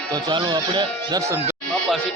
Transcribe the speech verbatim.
તો ચાલો આપણે દર્શન બાપા